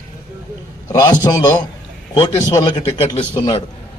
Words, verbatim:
రాష్ట్రంలో కోటీశ్వర్లకి టిక్కెట్లు ఇస్తున్నాడు.